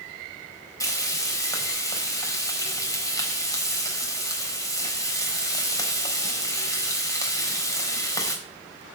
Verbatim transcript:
(no speech)